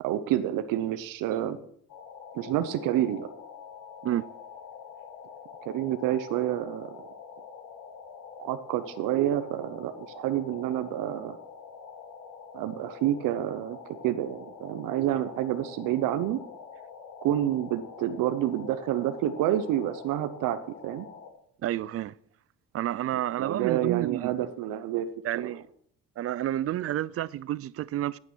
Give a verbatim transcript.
او كده، لكن مش مش نفس كاريري بقى. امم الكارير بتاعي شويه معقد شويه، فلا مش حابب ان انا ابقى ابقى فيه ك ككده يعني، فاهم؟ عايز اعمل حاجه بس بعيده عني، تكون بت... برضه بتدخل دخل كويس ويبقى اسمها بتاعتي، فاهم؟ ايوه فاهم. انا انا انا بقى ده من ضمن يعني ال... هدف من اهدافي بصراحه. يعني انا انا من ضمن الاهداف بتاعتي، الجولز بتاعتي، ان انا